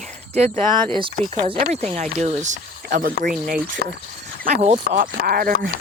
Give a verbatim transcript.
did that is because everything I do is of a green nature. My whole thought pattern